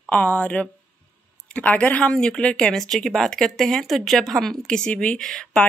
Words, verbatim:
और अगर हम न्यूक्लियर केमिस्ट्री की बात करते हैं तो जब हम किसी भी